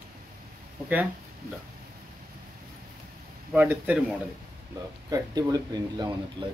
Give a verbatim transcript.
Okay. ഇതാ ഇപ്പോൾ അടുത്തൊരു മോഡൽ, ഇതാ ഒക്കെ അടിപൊളി പ്രിന്റിലാണ് വന്നിട്ടുള്ളത്.